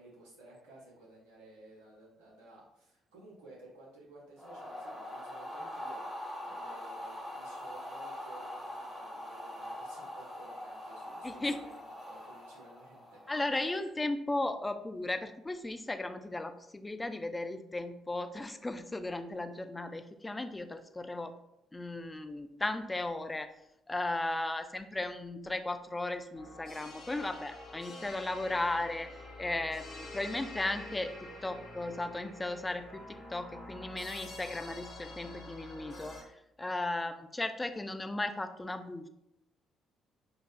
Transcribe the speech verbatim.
e può stare a casa e guadagnare da, da, da, da... Comunque per quanto riguarda i social, sì, sono anche io, assolutamente principalmente. Allora, io un tempo eh, pure, perché poi su Instagram ti dà la possibilità di vedere il tempo trascorso durante la giornata. Effettivamente io trascorrevo mm, tante ore, eh, sempre un tre quattro ore su Instagram. Poi vabbè, ho iniziato a lavorare, eh, probabilmente anche TikTok ho usato, ho iniziato a usare più TikTok e quindi meno Instagram, adesso il tempo è diminuito. Eh, certo è che non ne ho mai fatto una bufala